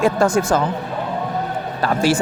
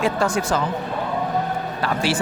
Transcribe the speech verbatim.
เอ็ดต่อสิบสองตามตี